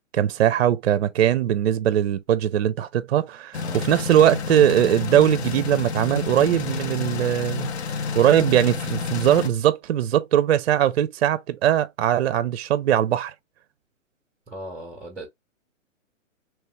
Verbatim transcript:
كمساحة وكمكان بالنسبة للبادجت اللي انت حاططها. وفي نفس الوقت آه، الدولي الجديد لما اتعمل قريب من ال قريب يعني في في الظر- بالظبط بالظبط ربع ساعة أو تلت ساعة بتبقى على عند الشاطبي على البحر. اه اه آه، ده